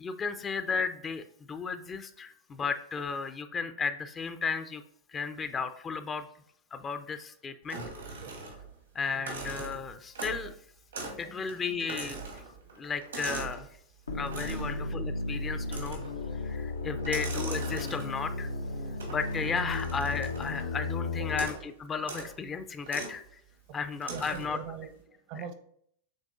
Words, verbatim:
You can say that they do exist, but uh, you can at the same times you can be doubtful about about this statement, and uh, still it will be like uh, a very wonderful experience to know if they do exist or not. But uh, yeah, I, I i don't think I'm capable of experiencing that. I'm not i've not I have